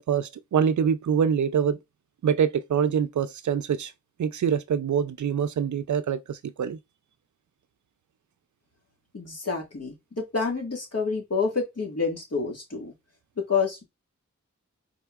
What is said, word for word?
first, only to be proven later with better technology and persistence, which makes you respect both dreamers and data collectors equally. Exactly. The planet discovery perfectly blends those two because